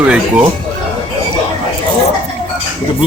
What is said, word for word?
있고.